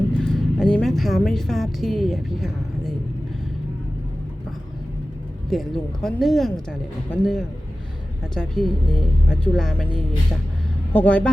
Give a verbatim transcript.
อันนี้แม่ค้าไม่ทราบที่อ่ะพี่ขาเลยเหรียญหลวงพ่อเนื่องจ้ะเหรียญหลวงพ่อเนื่องอาจารย์พี่นี่วัดจุฬามณีจ้ะหกร้อยบาท